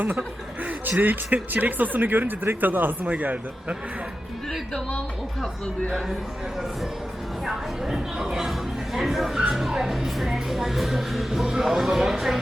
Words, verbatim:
çilek, çilek sosunu görünce direkt tadı ağzıma geldi. Direkt damağımı o kapladı yani.